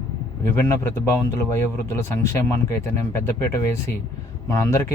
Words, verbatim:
విభిన్న ప్రతిభావంతుల వయోవృద్ధుల సంక్షేమానికి అయితే నేను పెద్దపీట వేసి మనందరికీ